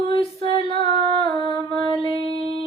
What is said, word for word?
सलाम अलैकुम।